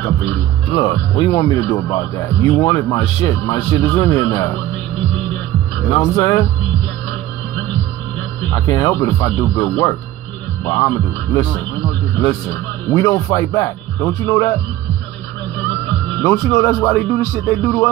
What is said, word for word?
Look, what do you want me to do about that? You wanted my shit. My shit is in here now. You know what I'm saying? I can't help it if I do good work. But I'm gonna do. Listen, listen. We don't fight back. Don't you know that? Don't you know that's why they do the shit they do to us?